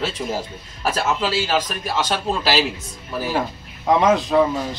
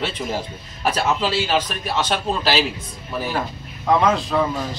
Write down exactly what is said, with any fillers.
চলে আসবে। আচ্ছা, আপনার এই নার্সারিতে আসার কোনো টাইমিংস মানে? না, আমার